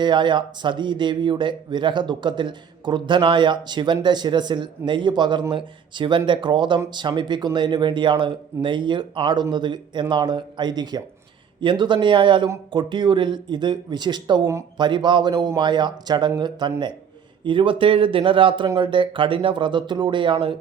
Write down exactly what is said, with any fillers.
യായ സതീദേവിയുടെ വിരഹ ദുഃഖത്തിൽ ക്രുദ്ധനായ ശിവൻ്റെ ശിരസിൽ നെയ്യ് പകർന്ന് ശിവൻ്റെ ക്രോധം ശമിപ്പിക്കുന്നതിന് വേണ്ടിയാണ് നെയ്യ് ആടുന്നത് എന്നാണ് ഐതിഹ്യം. എന്തുതന്നെയായാലും കൊട്ടിയൂരിൽ ഇത് വിശിഷ്ടവും പരിപാവനവുമായ ചടങ്ങ് തന്നെ. ഇരുപത്തേഴ് ദിനരാത്രങ്ങളുടെ കഠിന വ്രതത്തിലൂടെയാണ്